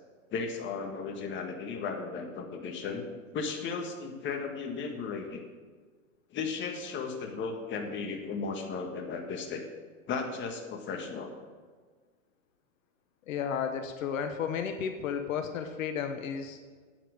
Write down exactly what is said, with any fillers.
based on originality rather than competition, which feels incredibly liberating. This shift shows that growth can be emotional and artistic, not just professional. Yeah, that's true. And for many people, personal freedom is